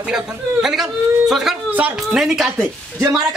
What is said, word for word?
निकाल सोच कर सर नहीं निकालते जे हमारा